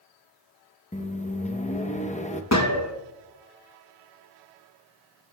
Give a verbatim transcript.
(no speech)